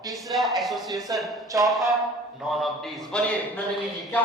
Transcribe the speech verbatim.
तीसरा एसोसिएशन, चौथा none of this. बोलिए क्या